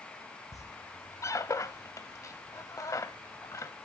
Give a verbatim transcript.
(no speech)